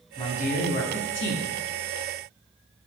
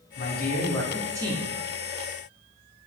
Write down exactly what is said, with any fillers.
My dear, you are fifteen.